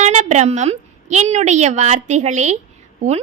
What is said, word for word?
பிரம்மம் என்னுடைய வார்த்தைகளே உன்